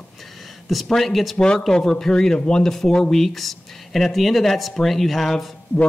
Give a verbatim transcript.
The sprint gets worked over a period of one to four weeks, and at the end of that sprint, you have work